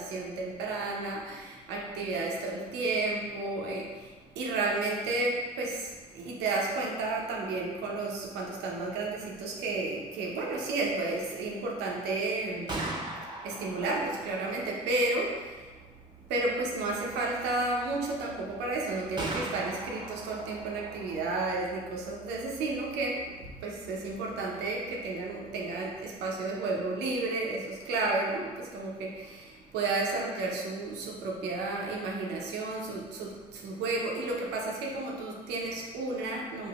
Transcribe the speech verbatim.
temprana, actividades todo el tiempo, eh, y realmente pues, y te das cuenta también con los, cuando están más grandecitos que, que bueno, sí, es, es importante estimularlos claramente, pero pero pues no hace falta mucho tampoco para eso, no tienen que estar inscritos todo el tiempo en actividades ni cosas de ese estilo, que pues es importante que tengan, tengan espacio de juego libre, eso es clave, ¿no? Pues como que pueda desarrollar su, su propia imaginación, su, su, su juego, y lo que pasa es que como tú tienes una, no,